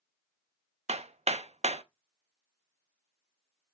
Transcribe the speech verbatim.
(no speech)